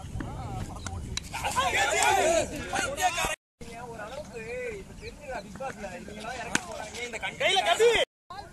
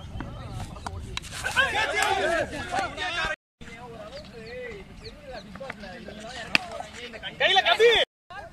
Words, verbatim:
ஓரளவுக்கு இந்த கையில கட்டி